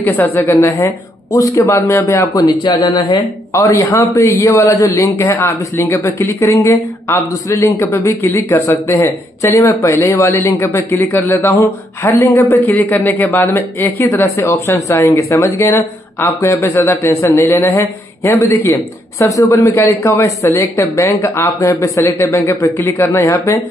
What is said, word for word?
के सर्च करना है। उसके बाद में यहाँ पे आपको नीचे आ जाना है और यहाँ पे ये वाला जो लिंक है आप इस लिंक पे क्लिक करेंगे। आप दूसरे लिंक पे भी क्लिक कर सकते हैं। चलिए मैं पहले ही वाले लिंक पे क्लिक कर लेता हूँ। हर लिंक पे क्लिक करने के बाद में एक ही तरह से ऑप्शन आएंगे, समझ गए ना। आपको यहाँ पे ज्यादा टेंशन नहीं लेना है। यहाँ पे देखिए सबसे ऊपर में क्या लिखा हुआ है, सेलेक्ट बैंक। आपको यहाँ पे सेलेक्ट बैंक पे क्लिक करना है। यहाँ पे